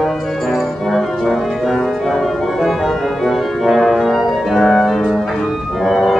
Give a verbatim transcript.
(no speech)